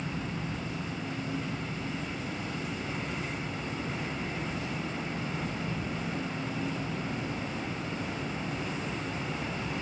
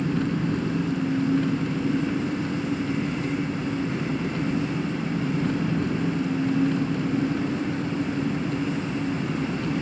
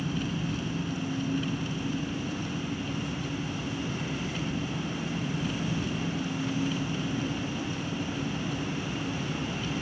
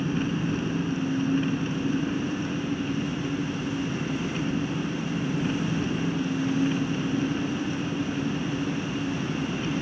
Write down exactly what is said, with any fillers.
(no speech)